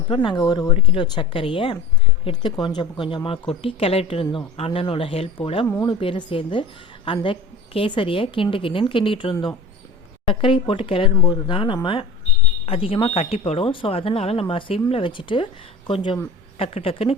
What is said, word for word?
அப்புறம் நாங்கள் ஒரு ஒரு கிலோ சர்க்கரையை எடுத்து கொஞ்சம் கொஞ்சமாக கொட்டி கிளறிட்டு இருந்தோம். அண்ணனோட ஹெல்ப்போட மூணு பேரும் சேர்ந்து அந்த கேசரியை கிண்டு கிண்டுன்னு கிண்டிகிட்டு இருந்தோம். சர்க்கரையை போட்டு கிளறும் போது தான் நம்ம அதிகமாக கட்டிப்படும். ஸோ அதனால் நம்ம சிம்மில் வச்சுட்டு கொஞ்சம் டக்கு டக்குன்னு